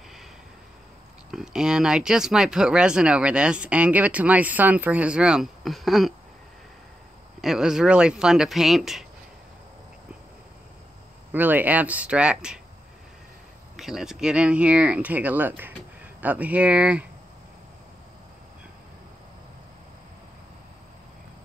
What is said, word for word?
And I just might put resin over this and give it to my son for his room. It was really fun to paint. Really abstract. Okay, let's get in here and take a look up here.